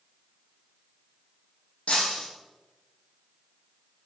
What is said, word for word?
(no speech)